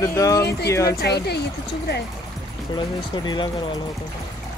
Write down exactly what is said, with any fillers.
दाम की हाल चाल है, ये तो चुभ रहा है, थोड़ा सा इसको ढीला करवा लो।